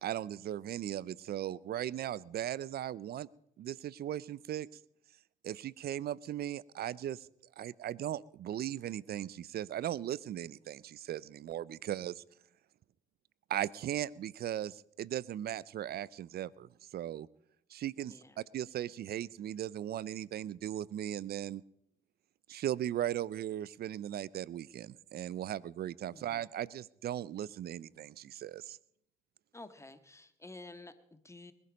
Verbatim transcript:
I don't deserve any of it. So right now, as bad as I want this situation fixed, if she came up to me, I just, I, I don't believe anything she says. I don't listen to anything she says anymore because I can't, because it doesn't match her actions ever. So she can, yeah. like she'll say she hates me, doesn't want anything to do with me, and then she'll be right over here spending the night that weekend, and we'll have a great time. So I, I just don't listen to anything she says. Okay. And do